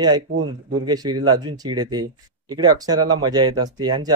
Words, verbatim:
हे ऐकून दुर्गेश्वरीला अजून चीड येते. इकडे अक्षराला मजा येत असते. यांच्या